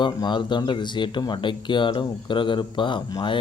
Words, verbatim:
மார்த்தாண்ட திசையட்டும் அடக்கியாடும் உக்கிரகருப்பா மாய